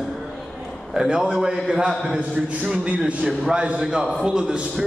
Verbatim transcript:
And the only way it can happen is through true leadership, rising up, full of the Spirit.